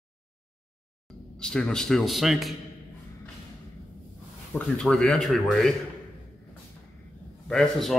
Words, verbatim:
Stainless steel sink. Looking toward the entryway. Bath is on.